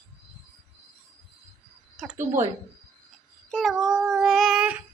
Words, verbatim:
तू बोल.